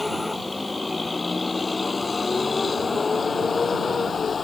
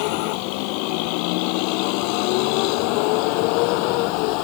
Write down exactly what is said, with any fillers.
(no speech)